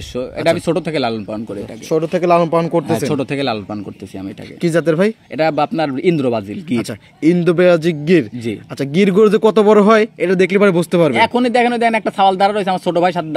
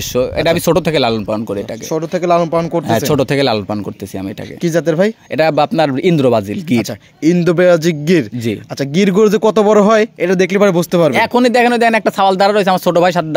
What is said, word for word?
এটা আমি ছোট থেকে লালন পালন করি এটাকে ছোট থেকে লালন পালন করতেছি ছোট থেকে লালন পালন করতেছি আমি এটাকে কি জাতের ভাই এটা আপনার ইন্দ্রবাজিল গির আচ্ছা ইন্দ্রবাজিল গির জি আচ্ছা গির গরু যে কত বড় হয় এটা দেখলে পরে বুঝতে পারবে এখনই দেখেন দেখেন একটা ছাওয়াল দাঁড়া রয়েছে আমার ছোট ভাই সাথে